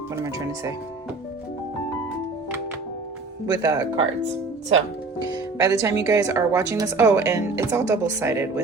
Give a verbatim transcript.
what am I trying to say? With uh, cards. So by the time you guys are watching this, oh, and it's all double-sided with